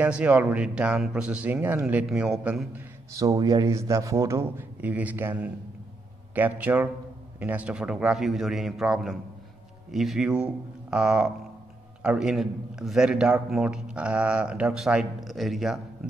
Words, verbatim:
You can see already done processing, and let me open. So here is the photo. You guys can capture in astrophotography without any problem. If you uh, are in a very dark mode, uh, dark side area,